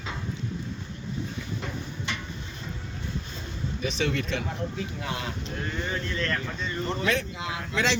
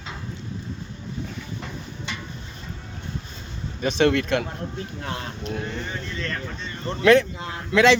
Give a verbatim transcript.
เดี๋ยวเซอร์วิสกันไม่ไม่ได้